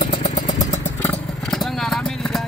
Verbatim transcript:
Telanggaran ini